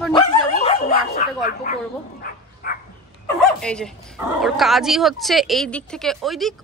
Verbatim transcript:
নিচে যাবো, মার সাথে গল্প করবো। এই যে ওর কাজই হচ্ছে এই দিক থেকে ওই দিক